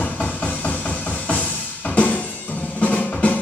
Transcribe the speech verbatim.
(no speech)